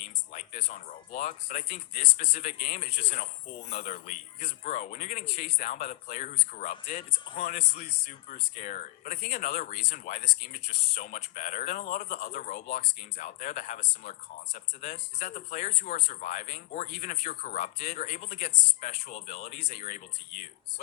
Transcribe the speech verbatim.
games like this on Roblox, but I think this specific game is just in a whole nother league. Because bro, when you're getting chased down by the player who's corrupted, it's honestly super scary. But I think another reason why this game is just so much better than a lot of the other Roblox games out there that have a similar concept to this is that the players who are surviving, or even if you're corrupted, you're able to get special abilities that you're able to use.